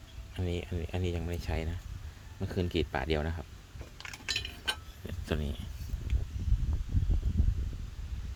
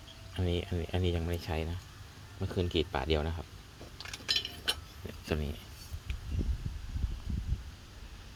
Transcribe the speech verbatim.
อันนี้อันนี้อันนี้ยังไม่ได้ใช้นะเมื่อคืนกรีดป่าเดียวนะครับตัวนี้